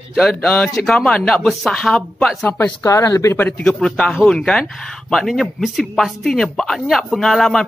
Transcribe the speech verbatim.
Uh, uh, Cik Kamal nak bersahabat sampai sekarang lebih daripada tiga puluh tahun kan. Maknanya mesti pastinya banyak pengalaman